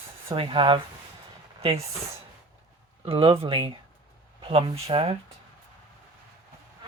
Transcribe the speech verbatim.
So we have this lovely plum shirt.